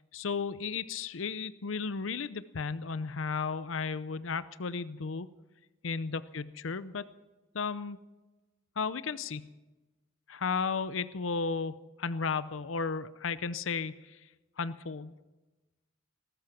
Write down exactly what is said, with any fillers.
So i- it's it will really depend on how I would actually do in the future, but um uh, we can see how it will unravel, or I can say unfold.